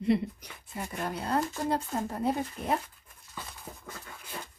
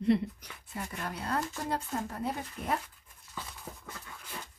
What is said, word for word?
자, 그러면 꽃엽수 한번 해볼게요.